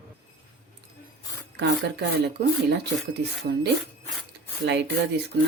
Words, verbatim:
కాకరకాయలకు ఇలా చెక్కు తీసుకోండి. లైట్గా తీసుకున్న